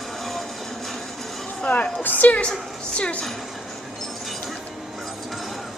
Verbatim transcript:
Alright, seriously, seriously.